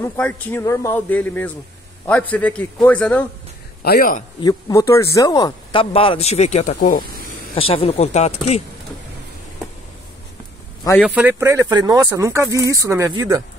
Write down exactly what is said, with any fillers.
no quartinho normal dele mesmo. Olha pra você ver que coisa, não? Aí, ó, e o motorzão, ó, tá bala. Deixa eu ver aqui, ó, tá com a chave no contato aqui. Aí eu falei pra ele, eu falei, nossa, nunca vi isso na minha vida.